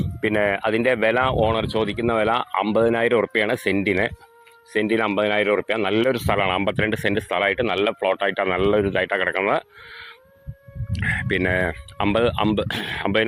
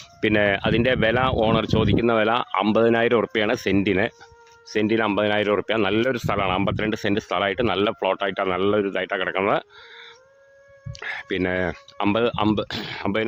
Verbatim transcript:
പിന്നെ അതിൻ്റെ വില ഓണർ ചോദിക്കുന്ന വില അമ്പതിനായിരം ഉറുപ്പ്യാണ് സെൻറ്റിന്. സെൻറ്റിന് അമ്പതിനായിരം ഉറുപ്പ്യ. നല്ലൊരു സ്ഥലമാണ്, അമ്പത്തിരണ്ട് സെൻറ്റ് സ്ഥലമായിട്ട് നല്ല പ്ലോട്ടായിട്ടാണ്, നല്ലൊരു ഇതായിട്ടാണ് കിടക്കുന്നത്. പിന്നെ അമ്പത് അമ്പത് അമ്പതിനായിരം